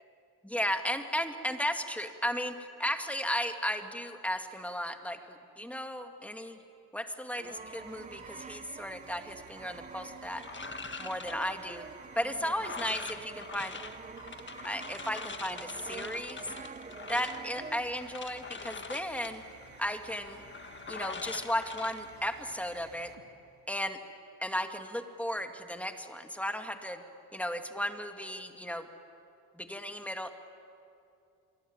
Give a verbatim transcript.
Yeah, and and and that's true. I mean, actually, I I do ask him a lot, like, you know, any what's the latest good movie? Because he's sort of got his finger on the pulse of that more than I do. But it's always nice if you can find, uh, if I can find a series that I I enjoy, because then I can, you know, just watch one episode of it, and and I can look forward to the next one. So I don't have to, you know, it's one movie, you know, beginning, middle,